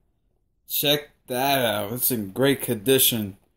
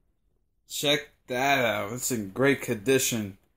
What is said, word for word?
Check that out. It's in great condition.